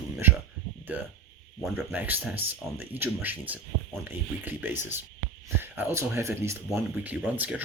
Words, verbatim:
measure the one rep max tests on the E G Y M machines on a weekly basis. I also have at least one weekly run schedule